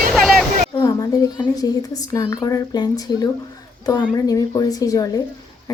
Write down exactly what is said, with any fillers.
তো আমাদের এখানে যেহেতু স্নান করার প্ল্যান ছিল, তো আমরা নেমে পড়েছি জলে।